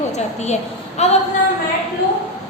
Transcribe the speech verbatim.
हो जाती है। अब अपना मैट लो